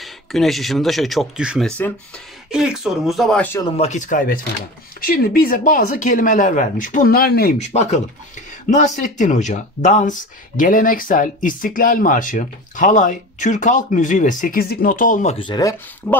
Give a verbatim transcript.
Güneş ışının da şöyle çok düşmesin. İlk sorumuzda başlayalım vakit kaybetmeden. Şimdi bize bazı kelimeler vermiş. Bunlar neymiş? Bakalım. Nasrettin Hoca, dans, geleneksel, İstiklal Marşı, halay, Türk halk müziği ve sekizlik nota olmak üzere